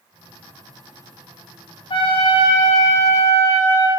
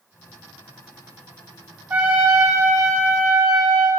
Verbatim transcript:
(no speech)